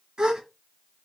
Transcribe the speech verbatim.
(no speech)